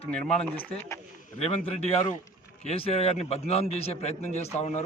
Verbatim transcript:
నిర్మాణం చేస్తే రేవంత్ రెడ్డి గారు కేసీఆర్ గారిని బద్నాం చేసే ప్రయత్నం చేస్తూ ఉన్నారు.